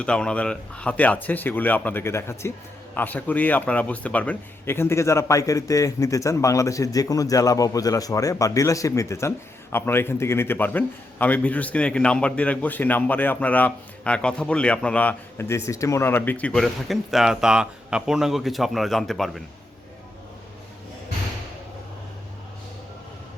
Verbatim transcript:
জুতা ওনাদের হাতে আছে সেগুলো আপনাদেরকে দেখাচ্ছি, আশা করি আপনারা বুঝতে পারবেন। এখান থেকে যারা পাইকারিতে নিতে চান, বাংলাদেশের যে কোনো জেলা বা উপজেলা শহরে বা ডিলারশিপ নিতে চান, আপনারা এখান থেকে নিতে পারবেন। আমি ভিডিও স্ক্রিনে একটি নাম্বার দিয়ে রাখবো, সেই নাম্বারে আপনারা কথা বললে আপনারা যে সিস্টেম ওনারা বিক্রি করে থাকেন তা পূর্ণাঙ্গ কিছু আপনারা জানতে পারবেন।